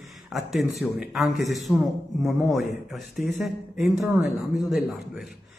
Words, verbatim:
Attenzione, anche se sono memorie estese, entrano nell'ambito dell'hardware.